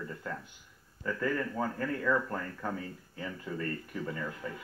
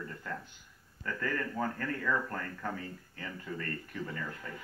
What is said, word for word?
defense, that they didn't want any airplane coming into the Cuban airspace.